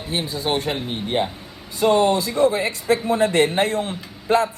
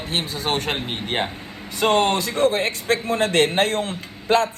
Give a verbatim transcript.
him sa social media. So, siguro, expect mo na din na yung platform